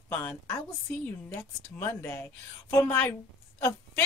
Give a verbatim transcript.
fun. I will see you next Monday for my official